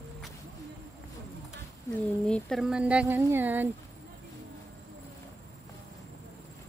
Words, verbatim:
Ini pemandangannya.